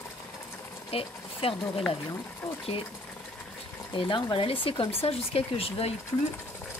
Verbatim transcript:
et faire dorer la viande. Ok. Et là, on va la laisser comme ça jusqu'à ce que je veuille plus